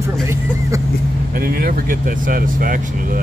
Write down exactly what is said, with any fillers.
for me. And then you never get that satisfaction of that.